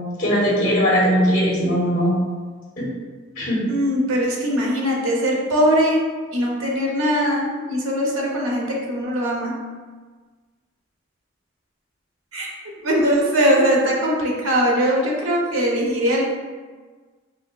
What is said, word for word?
que no te quiere para que lo quieres, no, no, no. Mm, pero es que imagínate ser pobre y no tener nada y solo estar con la gente que uno lo ama. Pues no sé, o sea, está complicado. Yo, yo creo que elegiría el